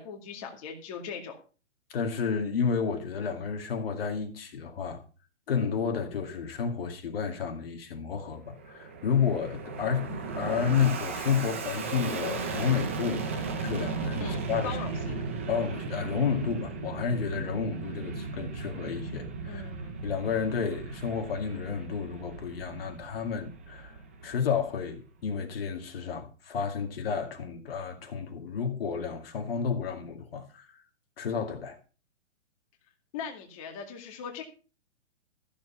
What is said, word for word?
不拘小节，就这种。但是因为我觉得两个人生活在一起的话，更多的就是生活习惯上的一些磨合吧。如果而而那个生活环境的容忍度是两个人其他的包容性，包容性啊，容忍度吧，我还是觉得容忍度这个词更适合一些。嗯，两个人对生活环境的容忍度如果不一样，那他们迟早会因为这件事上发生极大的冲啊冲突。如果两双方都不让步的话，迟早得来。那你觉得就是说这